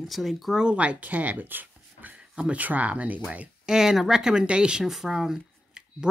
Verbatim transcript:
So they grow like cabbage. I'm going to try them anyway. And a recommendation from